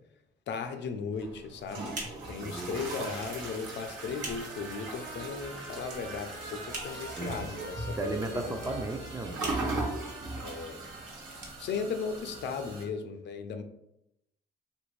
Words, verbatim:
tarde e noite, sabe? Tem os três horários, eu faço três vezes por dia, eu tenho que falar a verdade, eu estou viciado. Tem alimentação pra mente, né? Você entra no outro estado mesmo, né? Ainda